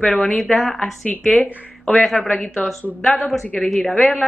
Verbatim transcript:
súper bonita, así que os voy a dejar por aquí todos sus datos por si queréis ir a verla.